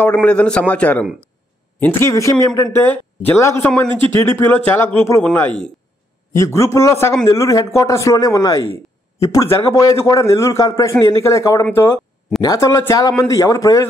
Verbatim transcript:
అవడం లేదని సమాచారం. ఇంతకీ విషయం ఏమిటంటే జిల్లాకు సంబంధించి టీడీపీలో చాలా గ్రూపులు ఉన్నాయి. ఈ గ్రూపుల్లో సగం నెల్లూరు హెడ్ క్వార్టర్స్ లోనే ఉన్నాయి. ఇప్పుడు జరగబోయేది కూడా నెల్లూరు కార్పొరేషన్ ఎన్నికలే కావడంతో నేతల్లో చాలా మంది ఎవరి ప్రయోజనం